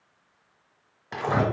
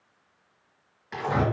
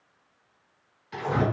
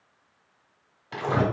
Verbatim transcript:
(no speech)